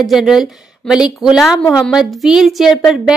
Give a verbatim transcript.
general Malik गुलाम Mohammad wheel chair पर